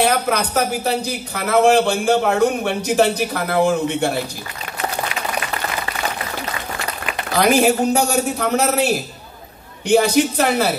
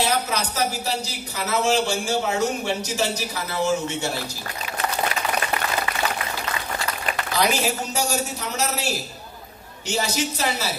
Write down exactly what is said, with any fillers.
या प्रस्थापितांची खानावळ बंद पाडून वंचितांची खानावळ उभी करायची आणि हे गुंडागर्दी थांबणार नाही, ही अशीच चालणार आहे.